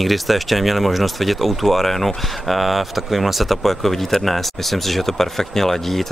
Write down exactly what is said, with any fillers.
Nikdy jste ještě neměli možnost vidět ó dvě arénu v takovémhle setupu, jako vidíte dnes. Myslím si, že to perfektně ladí.